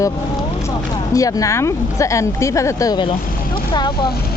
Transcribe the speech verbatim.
เหยียบน้ำจะแอนตีพลาสเตอร์ไปหรอลูกสาวบอก